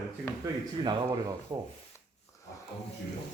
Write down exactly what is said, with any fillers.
지금 저기 집이 나가버려갖고. 아, 다음 주요?